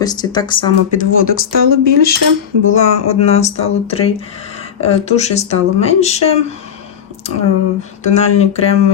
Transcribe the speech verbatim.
Так само підводок стало більше, була одна, стало три, туші стало менше, тональні креми